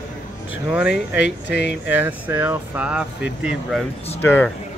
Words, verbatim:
twenty eighteen S L five fifty Roadster.